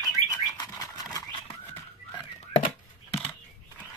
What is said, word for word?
(no speech)